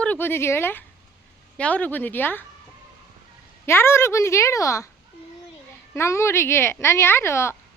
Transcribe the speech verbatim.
ಊರಿಗೆ ಬಂದಿದ್ಯಾ ಹೇಳೆ? ಯಾವ ಊರಿಗೆ ಬಂದಿದ್ಯಾ? ಯಾರ ಊರಿಗೆ ಬಂದಿದ್ಯಾ ಹೇಳು? ನಮ್ಮೂರಿಗೆ. ನಾನು ಯಾರು?